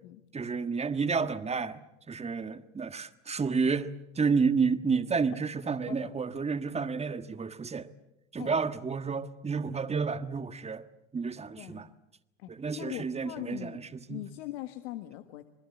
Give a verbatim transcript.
就是你你一定要等待，就是那属属于就是你你你在你知识范围内或者说认知范围内的机会出现，就不要只不过说一只股票跌了百分之五十，你就想着去买，对，那其实是一件挺危险的事情。你现在是在哪个国